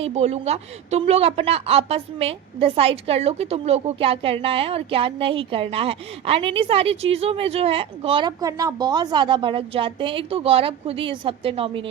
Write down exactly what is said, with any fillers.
नहीं बोलूँगा, तुम लोग अपना आपस में डिसाइड कर लो कि तुम लोग को क्या करना है और क्या नहीं करना है। एंड इन्हीं सारी चीज़ों में जो है गौरव खन्ना बहुत ज़्यादा भड़क जाते हैं। एक तो गौरव खुद ही इस हफ्ते नॉमिनेट